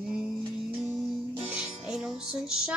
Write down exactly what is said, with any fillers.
Ain't no sunshine.